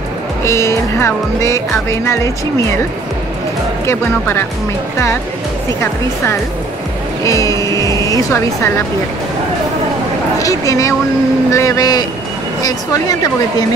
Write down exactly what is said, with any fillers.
el jabón de avena, leche y miel, que es bueno para humectar, cicatrizar eh, y suavizar la piel. Y tiene un leve exfoliante porque tiene